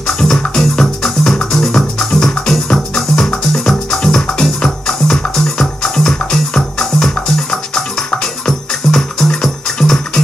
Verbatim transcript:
(no speech)